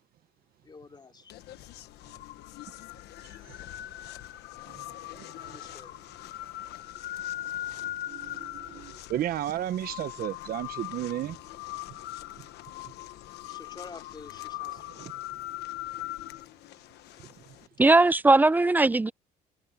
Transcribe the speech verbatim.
Your old ass. That's what she's. She's. ببین همه رو هم میشناسه جمشید میبینی؟ سه چهار هفته شیش هست. بیارش بالا ببین اگه